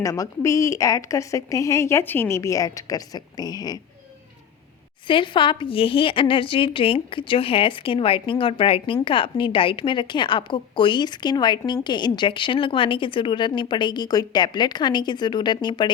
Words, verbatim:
नमक भी ऐड कर सकते हैं या चीनी भी ऐड कर सकते हैं। सिर्फ आप यही एनर्जी ड्रिंक जो है स्किन वाइटनिंग और ब्राइटनिंग का अपनी डाइट में रखें। आपको कोई स्किन वाइटनिंग के इंजेक्शन लगवाने की ज़रूरत नहीं पड़ेगी, कोई टैबलेट खाने की ज़रूरत नहीं पड़ेगी।